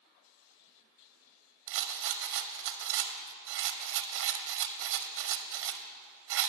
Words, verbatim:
(no speech)